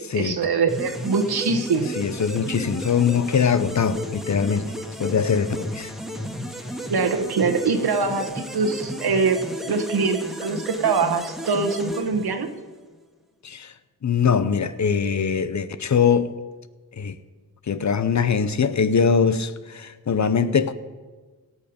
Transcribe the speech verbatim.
Sí. Eso debe ser muchísimo. Sí, eso es muchísimo. O sea, uno queda agotado, literalmente, después de hacer esa póliza. Claro, claro. ¿Y trabajas y tus, eh, los clientes con los que trabajas, todos son colombianos? No, mira, eh, de hecho, eh, yo trabajo en una agencia, ellos normalmente